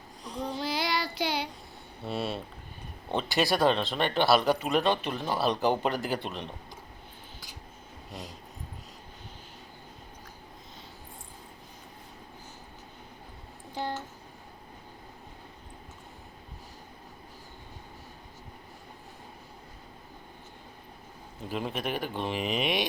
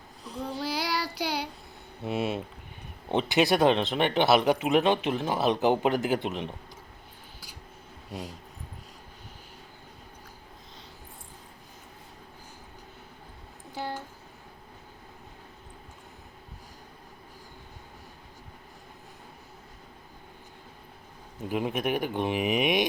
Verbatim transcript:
ঘুমিয়ে আছে। হুম ও ঠেসে ধরে না, শোনো একটু হালকা তুলে নাও, তুলে নাও হালকা উপরের দিকে তুলে নাও। হুম ঘুমিয়ে খেতে খেতে ঘুমিয়ে